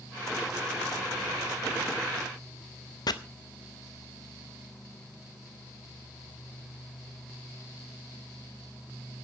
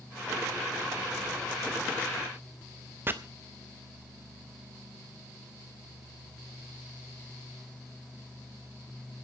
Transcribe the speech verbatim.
(no speech)